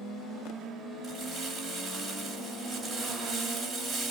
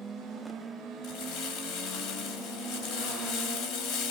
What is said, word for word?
(no speech)